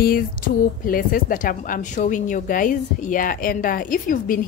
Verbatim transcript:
these two places that I'm, I'm showing you guys. Yeah, and uh, if you've been